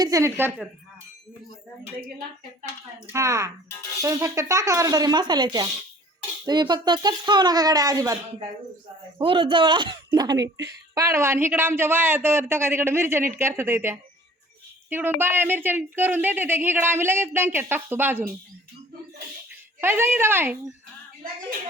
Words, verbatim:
नीट करतात. हा तुम्ही फक्त टाका ऑर्डर मसाल्याच्या. तुम्ही फक्त कच खाऊ नका गाड्या अजिबात. उरूच जवळ आणि पाडवा आणि इकडं आमच्या बाया तर का तिकडं मिरच्या नीट करतात त्या. तिकडून बाया मिरच्या नीट करून देते ते इकडं आम्ही लगेच डंक्यात टाकतो बाजून. काय जाई बाय